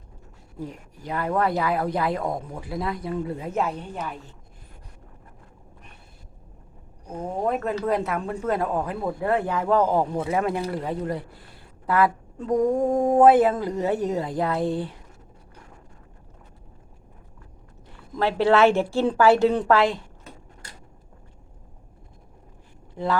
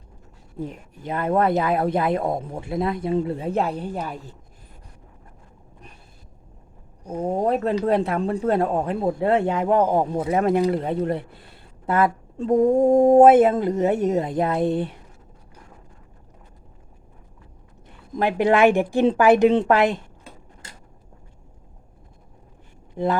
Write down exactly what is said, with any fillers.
นี่ยายว่ายายเอาใยออกหมดเลยนะยังเหลือใยให้ยายอีกโอ้ยเพื่อนๆทำเพื่อนๆเอาออกให้หมดเด้อยายว่าออกหมดแล้วมันยังเหลืออยู่เลยตัดบัวยังเหลือเยื่อใยไม่เป็นไรเดี๋ยวกินไปดึงไปเรา